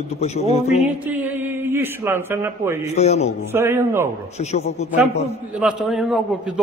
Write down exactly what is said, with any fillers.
După ce o venit, ieși la înapoi. Stoianoglu. Stoianoglu. Și ce-a făcut mai departe? La Stoianoglu pe